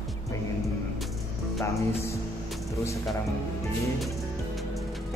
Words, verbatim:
pengen tamis terus sekarang ini